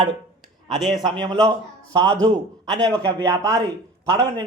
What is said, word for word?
అదే సమయంలో సాధు అనే ఒక వ్యాపారి పడవ